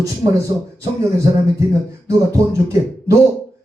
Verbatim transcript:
충만해서 성령의 사람이 되면 누가 돈 줄게. 너